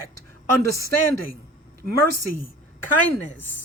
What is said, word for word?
understanding, mercy, kindness,